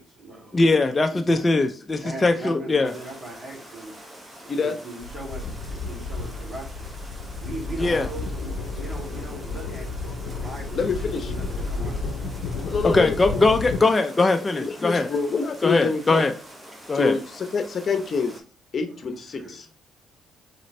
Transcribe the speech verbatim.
Yeah, that's what this is. This is textual. Yeah. You there? Yeah. Let me finish. Okay, go go go ahead. Go ahead, finish. Go ahead. Go ahead. Go ahead. Go ahead. Second Second Kings eight twenty six.